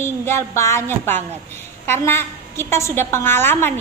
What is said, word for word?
tinggal banyak banget. Karena kita sudah pengalaman